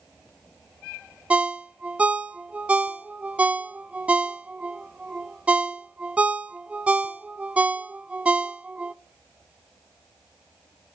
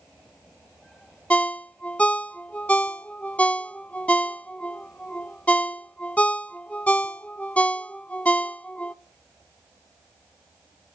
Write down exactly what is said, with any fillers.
(no speech)